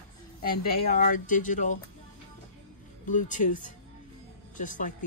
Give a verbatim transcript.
and they are digital Bluetooth, just like the